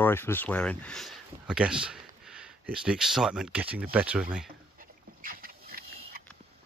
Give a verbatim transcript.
Sorry for the swearing. I guess it's the excitement getting the better of me.